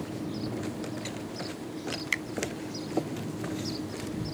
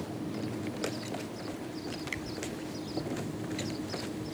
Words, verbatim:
(no speech)